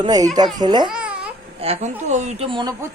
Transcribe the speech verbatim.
না এইটা খেলে এখন তো ওইটা মনে পড়ছে